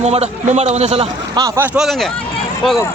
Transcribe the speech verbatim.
move ಮಾಡು move ಮಾಡು ಒಂದೇ ಸಲ ಹಾಂ ಫಾಸ್ಟ್ ಹೋಗಂಗೆ ಹೋಗು